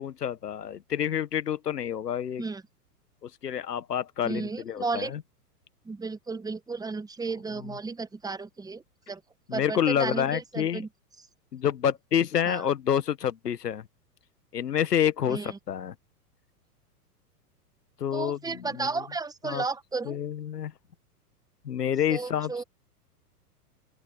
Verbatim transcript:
पूछा था। Three fifty to तो नहीं होगा ये, हम्म। उसके लिए आपातकालीन के लिए हम्म होता मौलिक, है। बिल्कुल बिल्कुल, अनुच्छेद हम्म। मौलिक अधिकारों के लिए, जब मेरे को प्रवर्तक लग रहा है जानेंगे सर्व। कि जो बत्तीस है हाँ। और दो सौ छब्बीस है, इनमें से एक हो हम्म सकता है। तो तो फिर बताओ, मेरे मैं उसको हिसाब लॉक करूं? से मेरे हिसाब सोचो।